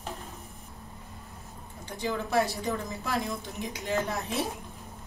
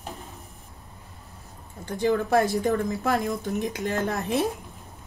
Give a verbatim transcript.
आता जेवढं पाहिजे तेवढं मी पाणी ओतून घेतलेलं आहे.